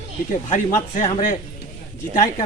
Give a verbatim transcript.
ठीक है भारी मत से हमरे जिताई के